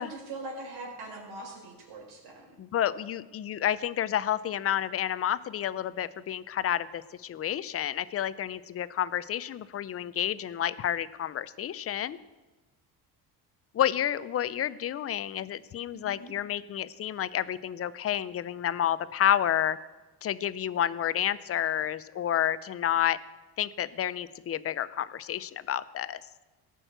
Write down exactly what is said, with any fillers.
to feel like I had animosity towards them. But you you I think there's a healthy amount of animosity a little bit for being cut out of this situation. I feel like there needs to be a conversation before you engage in lighthearted conversation. What you're what you're doing is it seems like you're making it seem like everything's okay and giving them all the power to give you one-word answers or to not think that there needs to be a bigger conversation about this.